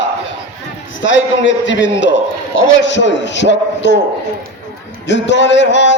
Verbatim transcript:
স্থায়ী নেতৃবৃন্দ অবশ্যই সত্য যদি দলের হয়